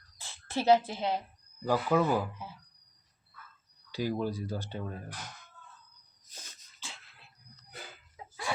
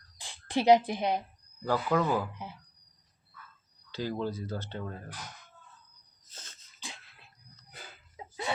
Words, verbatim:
ঠিক আছে, হ্যাঁ লক করবো। হ্যাঁ ঠিক বলেছি, দশটায় উড়ে যাবে।